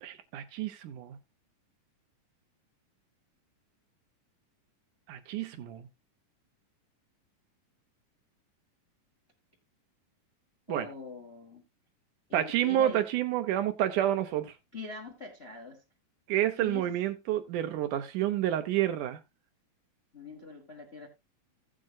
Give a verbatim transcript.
El pachismo, pachismo. Bueno, oh. tachismo, tachismo, quedamos tachados nosotros. Quedamos tachados. ¿Qué es el es... movimiento de rotación de la Tierra? El movimiento por el cual la Tierra